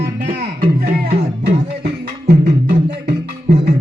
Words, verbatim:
(no speech)